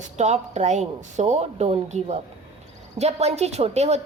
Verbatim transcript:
Stop trying, so don't give up. जब पंछी छोटे होते